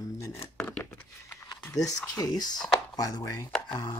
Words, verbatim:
minute. This case, by the way, um,